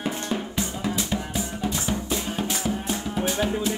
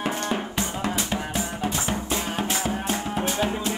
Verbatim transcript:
Muy bel